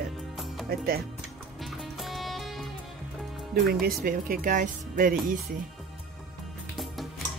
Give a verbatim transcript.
right there. Doing this way, okay guys, very easy.